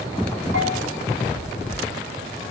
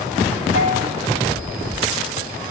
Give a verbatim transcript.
(no speech)